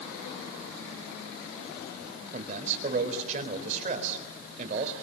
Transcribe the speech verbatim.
From thence arose general distress, and also